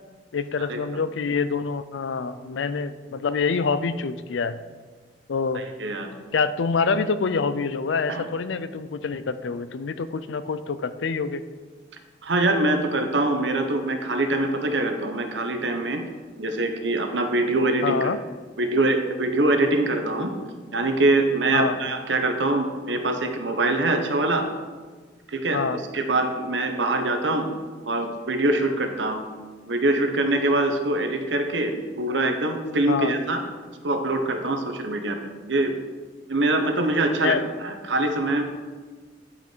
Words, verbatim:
एक तरह से सही समझो बात कि ये दोनों, हाँ मैंने मतलब यही हॉबी चूज किया है। तो सही है यार। क्या तुम्हारा भी तो कोई हॉबीज होगा, ऐसा थोड़ी ना कि तुम कुछ नहीं करते होगे, तुम भी तो कुछ ना कुछ तो करते ही होगे। हाँ यार, मैं तो करता हूँ। मेरा तो मैं खाली टाइम में पता क्या करता हूँ, मैं खाली टाइम में जैसे कि अपना वीडियो एडिटिंग कर हाँ वीडियो वीडियो एडिटिंग करता हूँ। यानी कि मैं हाँ अपना क्या करता हूँ, मेरे पास एक मोबाइल है अच्छा वाला, ठीक है। हाँ उसके बाद मैं बाहर जाता हूँ और वीडियो शूट करता हूँ। वीडियो शूट करने के बाद उसको एडिट करके पूरा एकदम फिल्म के हाँ। जैसा उसको अपलोड करता हूँ सोशल मीडिया पे। ये मेरा मतलब मुझे अच्छा ए- लगता है खाली समय।